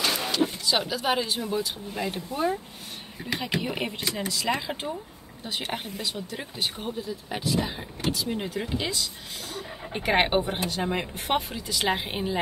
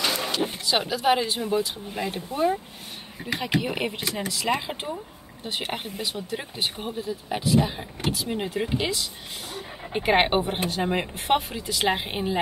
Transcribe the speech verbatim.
Zo, dat waren dus mijn boodschappen bij de boer. Nu ga ik heel eventjes naar de slager toe. Dat is hier eigenlijk best wel druk, dus ik hoop dat het bij de slager iets minder druk is. Ik rij overigens naar mijn favoriete slager in Leiden.